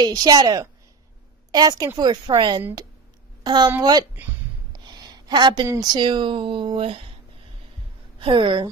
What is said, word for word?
Hey, Shadow. Asking for a friend. Um, what happened to her?